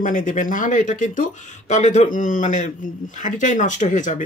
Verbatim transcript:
মানে দেবেন, না হলে এটা কিন্তু তাহলে মানে হাঁড়িটাই নষ্ট হয়ে যাবে।